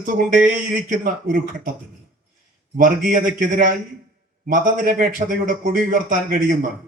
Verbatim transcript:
ുകൊണ്ടേയിരിക്കുന്ന ഒരു ഘട്ടത്തിൽ വർഗീയതയ്ക്കെതിരായി മതനിരപേക്ഷതയുടെ കൊടി ഉയർത്താൻ കഴിയുന്ന